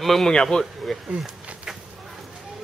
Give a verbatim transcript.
มึงมึงอย่าพูด